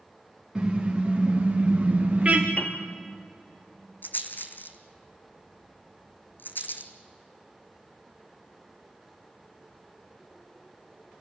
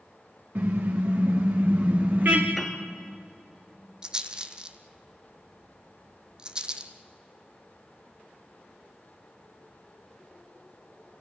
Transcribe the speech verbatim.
(no speech)